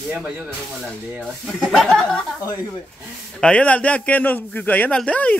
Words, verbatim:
Y ella mayor que somos la aldea. Allá en la aldea, ¿qué nos? Allá en la aldea y